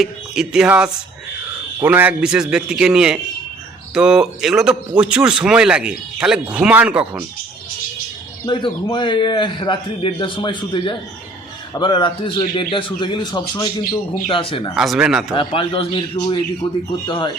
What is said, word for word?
ইতিহাস কোনো এক বিশেষ ব্যক্তিকে নিয়ে, তো এগুলো তো প্রচুর সময় লাগে, তাহলে ঘুমান কখন? না, তো ঘুমায় রাত্রি দেড়টার সময় শুতে যায়। আবার রাত্রি দেড়টায় শুতে গেলে সবসময় কিন্তু ঘুমটা আসে না, আসবে না তো, পাঁচ দশ মিনিট এদিক ওদিক করতে হয়।